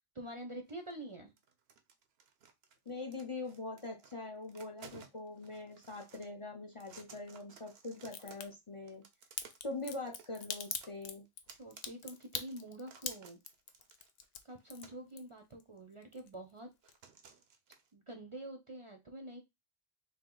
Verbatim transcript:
तुम्हारे अंदर इतनी अकल नहीं है? नहीं दीदी, वो बहुत अच्छा है। वो बोला देखो मैं साथ रहेगा, मैं शादी करेगा, हम सब कुछ बताया उसने। तुम भी बात कर लो उससे। छोटी तुम कितनी मूर्ख हो, कब समझोगी इन बातों को? लड़के बहुत गंदे होते हैं, तुम्हें नहीं